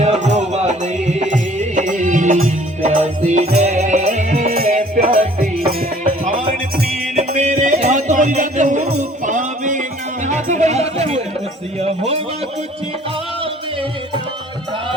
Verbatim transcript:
प्यासी है प्यासी खान पीन मेरे पावे ना हो कुछ आवे